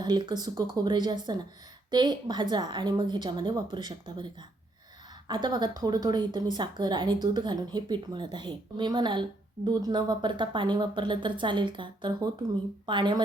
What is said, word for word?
हलकं सुकं खोबरं जे असतं ना ते भाजा आणि मग ह्याच्यामध्ये वापरू शकता बरं का. आता बघा थोडं थोडं इथं मी साखर आणि दूध घालून हे पीठ मळत आहे. तुम्ही म्हणाल दूध न वापरता पाणी वापरलं तर चालेल का? तर हो, तुम्ही पाण्यामध्ये